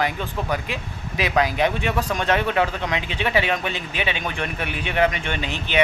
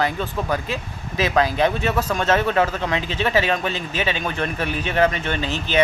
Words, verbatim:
पाएंगे उसको भर के दे पाएंगे। आपको जो को समझ आएगा, कोई डाउट तो कमेंट कीजिएगा। टेलीग्राम को लिंक दिया, टेलीग्राम को ज्वाइन कर लीजिए अगर आपने ज्वाइन नहीं किया है।